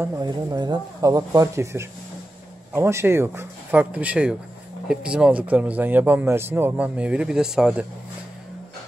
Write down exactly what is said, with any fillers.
Ayran ayran. Ha bak var kefir. Ama şey yok. Farklı bir şey yok. Hep bizim aldıklarımızdan. Yaban mersini, orman meyveli, bir de sade.